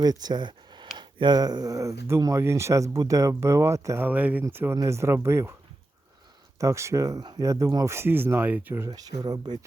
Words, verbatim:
Я думав, він зараз буде вбивати, але він цього не зробив. Так що, я думав, всі знають вже, що робити.